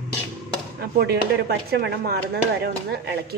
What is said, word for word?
ആ പൊടികളുടെ ഒരു പച്ചമണം മാറുന്നത് വരെ ഒന്ന് ഇളക്കി